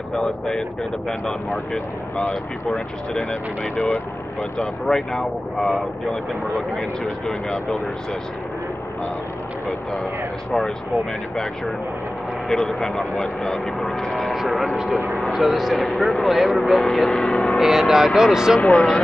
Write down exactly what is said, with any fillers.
L S A, it's going to depend on market. Uh, if people are interested in it, we may do it. But uh, for right now, uh, the only thing we're looking into is doing uh, builder assist. Uh, but uh, as far as full manufacturing, it'll depend on what uh, people are interested in. Sure, understood. So this is a critical inhibitor built kit, and I noticed somewhere on